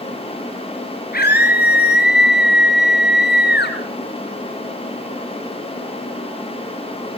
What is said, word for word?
(no speech)